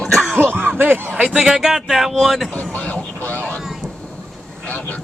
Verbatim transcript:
I think I got that one.